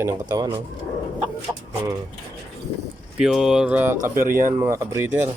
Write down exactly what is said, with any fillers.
ng katawan, no? Hmm. Pure uh, kaberian mga kabreeder.